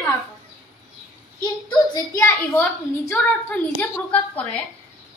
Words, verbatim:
কিন্তু যেতিয়া ইহত নিজৰ অৰ্থ নিজে প্ৰকাশ কৰে